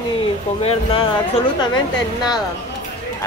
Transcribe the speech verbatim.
Ni comer nada, absolutamente nada.